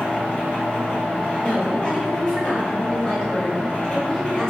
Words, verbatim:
No, I didn't forget. Like her.